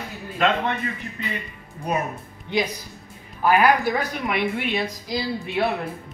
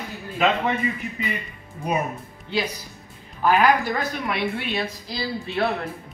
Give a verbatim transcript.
That's why you keep it warm. Yes. I have the rest of my ingredients in the oven.